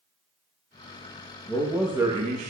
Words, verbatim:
Well, was there any